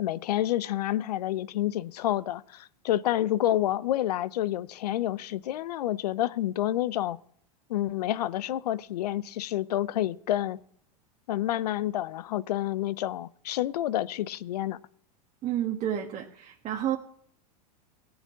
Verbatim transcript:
每天日程安排的也挺紧凑的。就但如果我未来就有钱有时间，那我觉得很多那种嗯美好的生活体验其实都可以更嗯慢慢的，然后更那种深度的去体验呢。嗯，对对。然后